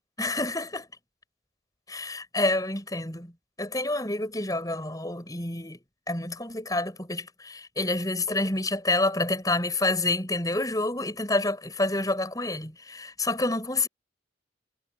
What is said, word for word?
É, eu entendo. Eu tenho um amigo que joga LOL e é muito complicado porque, tipo, ele às vezes transmite a tela pra tentar me fazer entender o jogo e tentar jo- fazer eu jogar com ele. Só que eu não consigo.